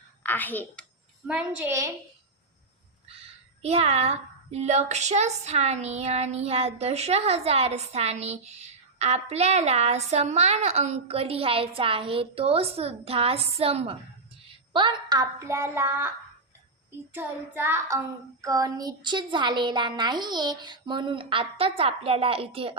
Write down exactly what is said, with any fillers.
आहेत. म्हणजे ह्या लक्षस्थानी आणि ह्या दश हजार स्थानी आपल्याला समान अंक लिहायचा आहे, तो सुद्धा सम. पण आपल्याला इथलचा अंक निश्चित झालेला नाही आहे, म्हणून आत्ताच आपल्याला इथे